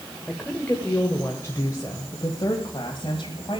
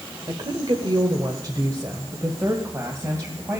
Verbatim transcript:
I couldn't get the older ones to do so, but the third class answered quite